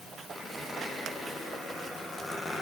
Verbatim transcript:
(no speech)